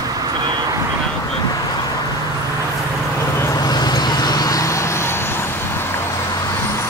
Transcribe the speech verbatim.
today, you know, but